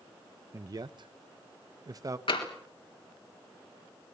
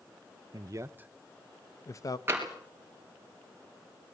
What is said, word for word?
And yet, if thou